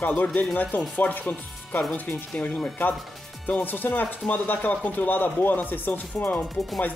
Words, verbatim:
calor dele não é tão forte quanto os carvões que a gente tem hoje no mercado. Então, se você não é acostumado a dar aquela controlada boa na sessão, se o fumo é um pouco mais